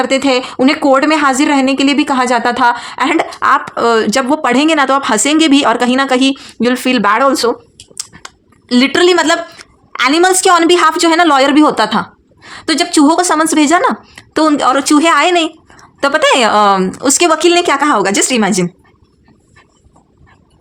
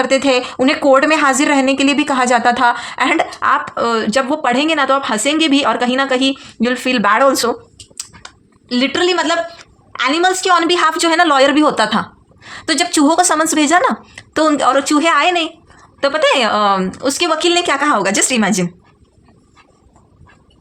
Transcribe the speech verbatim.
करते थे, उन्हें कोर्ट में हाजिर रहने के लिए भी कहा जाता था। एंड आप जब वो पढ़ेंगे ना तो आप हंसेंगे भी और कहीं ना कहीं you will feel bad also. Literally मतलब एनिमल्स के ऑन बिहाफ जो है ना लॉयर भी होता था। तो जब चूहों को समन्स भेजा ना तो और चूहे आए नहीं तो पता है उसके वकील ने क्या कहा होगा, जस्ट इमेजिन।